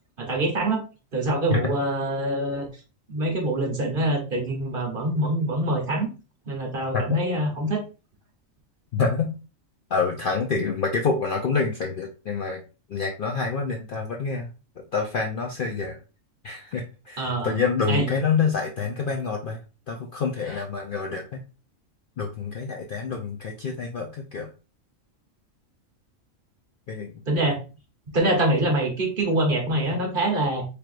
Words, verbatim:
À, tao ghét Thắng lắm. Từ sau cái vụ uh, mấy cái vụ lình xình á, tự nhiên mà vẫn vẫn vẫn mời Thắng, nên là tao cảm thấy uh, không thích. ờ Thắng thì mà cái phục của nó cũng đỉnh phình được, nhưng mà nhạc nó hay quá nên tao vẫn nghe. Tao fan nó xưa giờ. Tự Ờ, nhiên đùng ê, cái nó nó giải tán cái ban ngọt bay, tao cũng không thể nào mà ngờ được đấy. Đùng cái giải tán, đùng cái chia tay vợ các kiểu. Cái tính ra tính ra tao nghĩ là mày cái cái gu âm nhạc của mày á nó khá là